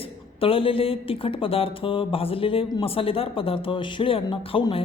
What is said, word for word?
तळलेले तिखट पदार्थ, भाजलेले मसालेदार पदार्थ, शिळे अन्न खाऊ नये.